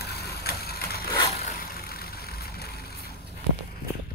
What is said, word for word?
(no speech)